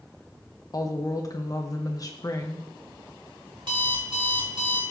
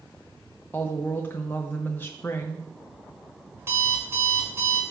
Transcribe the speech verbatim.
All the world can love them in the spring.